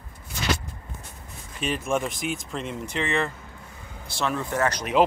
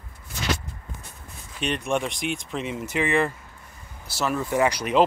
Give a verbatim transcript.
Heated leather seats, premium interior, a sunroof that actually opens.